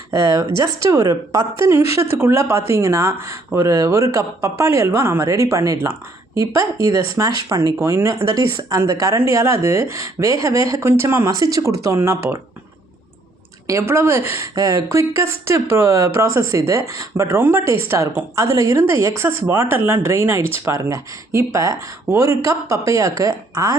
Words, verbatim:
Just ஒரு பத்து நிமிஷத்துக்குள்ளே பார்த்தீங்கன்னா ஒரு ஒரு கப் பப்பாளி அல்வா நம்ம ரெடி பண்ணிடலாம். இப்போ இதை ஸ்மாஷ் பண்ணிக்குவோம். இன்னும் தட் இஸ் அந்த கரண்டியால் அது வேக வேக கொஞ்சமாக மசிச்சு கொடுத்தோன்னா போதும். எவ்வளவு குவிக்கஸ்ட்டு ப்ரோ ப்ராசஸ் இது, பட் ரொம்ப டேஸ்ட்டாக இருக்கும். அதில் இருந்த எக்ஸஸ் வாட்டர்லாம் ட்ரெயின் ஆகிடுச்சு பாருங்கள். இப்போ ஒரு கப் பப்பையாவுக்கு